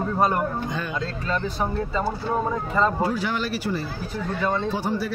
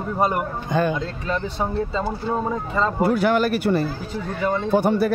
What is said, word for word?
খুবই ভালো। আর এই ক্লাবের সঙ্গে তেমন কোনো মানে খারাপ ঝামেলা কিছু নেই, কিছু ঝামেলা প্রথম থেকে